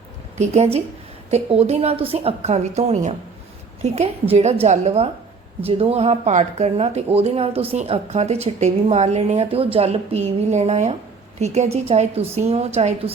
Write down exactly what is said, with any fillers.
ठीक है जी। तो ਉਹਦੇ ਨਾਲ ਤੁਸੀਂ ਅੱਖਾਂ ਵੀ ਧੋਣੀਆਂ, ठीक है। ਜਿਹੜਾ ਜਲ ਵਾ ਜਦੋਂ ਆਹ ਪਾਠ ਕਰਨਾ तो ਉਹਦੇ ਨਾਲ ਤੁਸੀਂ ਅੱਖਾਂ ਤੇ ਛਿੱਟੇ ਵੀ ਮਾਰ ਲੈਣੇ ਆ ਤੇ ਉਹ ਜਲ ਪੀ ਵੀ ਲੈਣਾ ਆ, ठीक है जी। चाहे तुसी हो चाहे तुसी